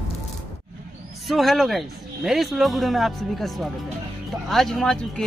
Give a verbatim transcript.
So hello guys, मेरे इस vlog video में आप सभी का स्वागत है। तो आज हम आ चुके